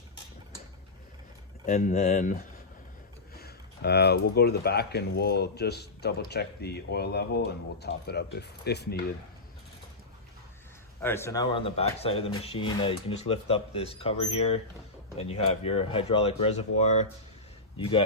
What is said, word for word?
And then uh, we'll go to the back and we'll just double check the oil level and we'll top it up if, if needed. All right, so now we're on the back side of the machine. Uh, you can just lift up this cover here and you have your hydraulic reservoir. You got